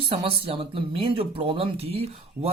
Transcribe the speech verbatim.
समस्या मतलब मेन जो प्रॉब्लम थी वह